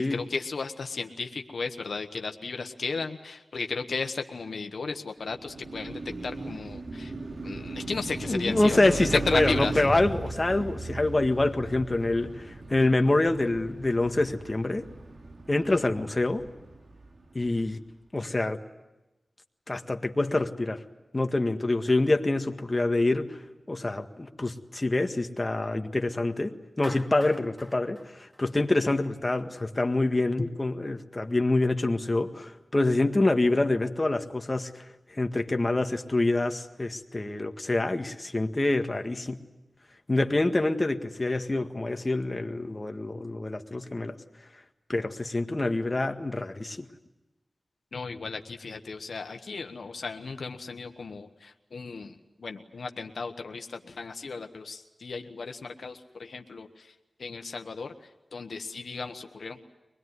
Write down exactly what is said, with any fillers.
Creo que eso hasta científico es, ¿verdad? De que las vibras quedan, porque creo que hay hasta como medidores o aparatos que pueden detectar como... Es que no sé qué sería. No sé si se puede, ¿no? Pero algo, o sea, algo, si algo hay igual, por ejemplo, en el, en el memorial del, del once de septiembre, entras al museo y, o sea, hasta te cuesta respirar, no te miento. Digo, si un día tienes oportunidad de ir, o sea, pues si ves, si está interesante, no decir padre porque no está padre, pero está interesante porque está, o sea, está muy bien, está bien, muy bien hecho el museo, pero se siente una vibra de ves todas las cosas entre quemadas, destruidas, este, lo que sea, y se siente rarísimo. Independientemente de que sí haya sido como haya sido el, el, lo, lo, lo de las Torres Gemelas, pero se siente una vibra rarísima. No, igual aquí, fíjate, o sea, aquí, no, o sea, nunca hemos tenido como un, bueno, un atentado terrorista tan así, ¿verdad? Pero sí hay lugares marcados, por ejemplo, en El Salvador, donde sí, digamos, ocurrieron